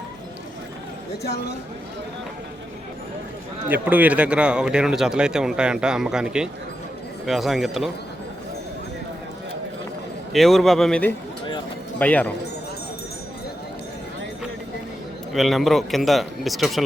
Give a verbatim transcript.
ఎప్పుడు వీరి దగ్గర ఒకటి రెండు జతలు అయితే ఉంటాయంట అమ్మకానికి, వ్యవసాయం గిత్తలు. ఏ ఊరు బాబా మీది? బయ్యారం. వీళ్ళ నెంబరు కింద డిస్క్రిప్షన్